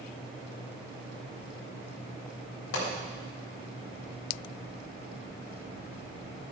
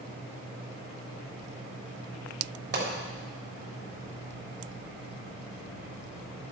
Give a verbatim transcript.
(no speech)